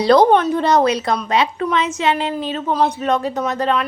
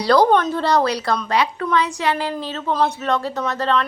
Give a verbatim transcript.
hello বন্ধুরা, welcome back to my channel Nirupama's ব্লগে তোমাদের